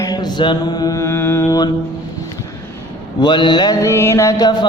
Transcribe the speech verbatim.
يحزنون والذين كفروا